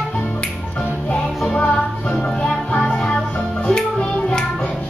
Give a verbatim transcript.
Then walking grandpa's house, zooming down the